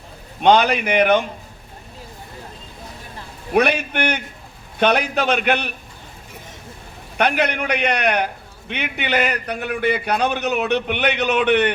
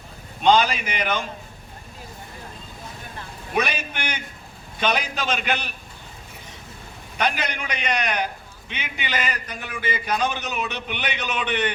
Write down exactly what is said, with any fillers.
மாலை நேரம் உழைத்து கலைத்தவர்கள் தங்களினுடைய வீட்டிலே தங்களுடைய கணவர்களோடு பிள்ளைகளோடு